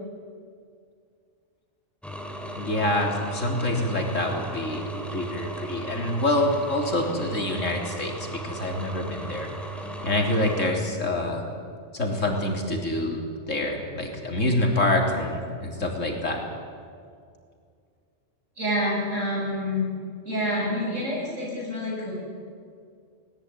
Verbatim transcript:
Yeah, some places like that would be be very pretty, and well, also to the United States because I've never been there, and I feel like there's uh, some fun things to do there, like amusement parks and, and stuff like that. Yeah, um, yeah, U- United States is really cool.